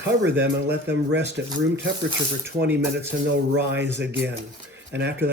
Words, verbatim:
Cover them and let them rest at room temperature for twenty minutes, and they'll rise again. And after that,